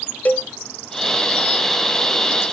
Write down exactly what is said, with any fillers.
(no speech)